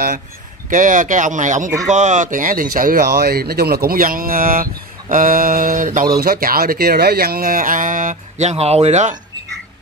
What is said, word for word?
cái cái ông này ổng cũng có tiền án tiền sự rồi, nói chung là cũng văn uh, đầu đường xó chợ đây kia rồi đó, văn uh, giang hồ rồi đó.